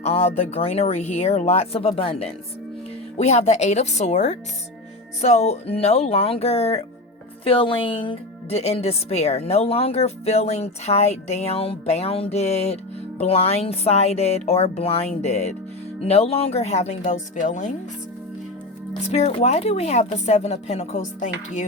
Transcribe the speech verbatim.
all the greenery here, lots of abundance. We have the Eight of Swords. So no longer feeling in despair, no longer feeling tied down, bounded, blindsided, or blinded. No longer having those feelings. Spirit, why do we have the Seven of Pentacles? Thank you.